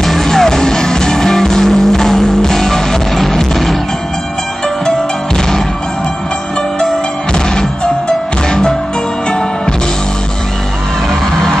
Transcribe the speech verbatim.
(no speech)